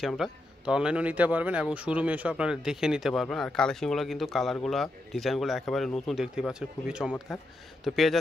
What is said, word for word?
আমরা তো অনলাইনেও নিতে পারবেন এবং শোরুমে এসেও আপনারা দেখে নিতে পারবেন। আর কালেকশনগুলো কিন্তু কালারগুলো ডিজাইনগুলো একেবারে নতুন দেখতে পাচ্ছেন, খুবই চমৎকার। তো পেয়ে